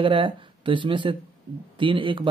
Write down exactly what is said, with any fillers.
लग रहा है, तो इसमें से तीन एक